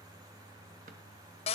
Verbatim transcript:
(no speech)